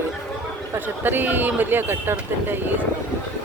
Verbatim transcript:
പക്ഷെ ഇത്രയും വലിയ കെട്ടിടത്തിൻ്റെ ഈ